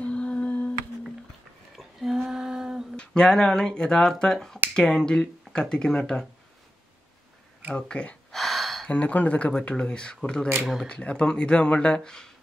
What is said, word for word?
ഞാനാണ് യഥാർത്ഥ ക്യാൻഡിൽ കത്തിക്കുന്ന കേട്ടോ. ഓക്കെ, എന്നെക്കൊണ്ട് ഇതൊക്കെ പറ്റുള്ളൂ ഗൈസ്, കൂടുതൽ കാര്യങ്ങൾ പറ്റില്ല. അപ്പം ഇത് നമ്മളുടെ